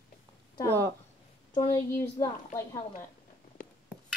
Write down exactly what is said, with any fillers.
Dad, what? Do you want to use that, like, helmet?